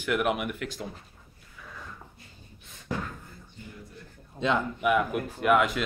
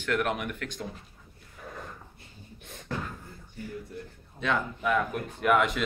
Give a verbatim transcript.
er allemaal in de fik stond. Ja, nou ja, goed. Ja, als je